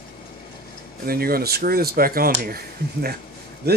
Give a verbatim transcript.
And then you're going to screw this back on here. Now,